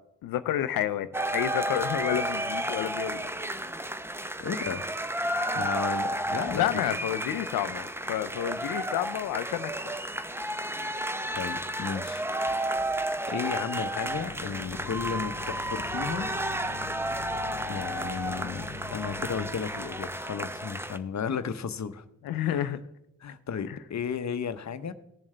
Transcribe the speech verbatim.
ذكر الحيوان، اي ذكر ولا بيزيد ولا بيولد. لسه آه، لا لا انا فوازيري صعبة، ف- فوازيري صعبة وعشان طيب ماشي. ايه يا عم الحاجة اللي كل ما تفكر فيها يعني انا كده قلت لك الإجابة خلاص، مش هنغير لك الفزورة. طيب ايه هي الحاجة